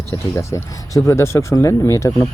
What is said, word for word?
আচ্ছা ঠিক আছে, সুপ্রিয় দর্শক শুনলেন, মেয়েটা কোনো